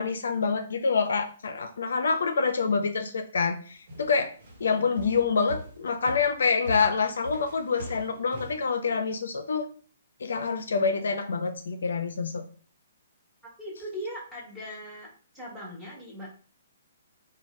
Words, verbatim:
Manisan banget gitu loh Kak, karena nah karena aku udah pernah coba bittersweet kan, itu kayak ya ampun giung banget, makannya sampai nggak nggak sanggup aku dua sendok doang, tapi kalau tiramisu tuh, ih Kakak harus cobain itu enak banget sih tiramisu. Tapi itu dia ada cabangnya di ba